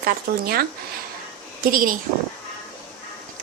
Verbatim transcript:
kartunya. Jadi gini,